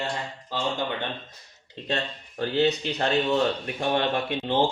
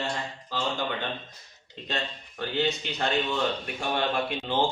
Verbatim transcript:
है पावर का बटन, ठीक है। और ये इसकी सारी वो लिखा हुआ है, बाकी नो